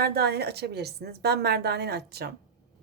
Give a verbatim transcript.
Merdaneni açabilirsiniz. Ben merdaneni açacağım.